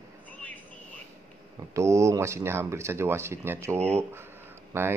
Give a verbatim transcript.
Untung wasitnya, hampir saja wasitnya, cuk. Naik